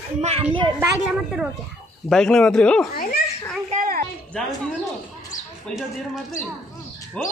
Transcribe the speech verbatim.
हामीले बाइकलाई मात्र रोक्या बाइकलाई मात्रै हो हैन पैसा दिएर मात्रै हो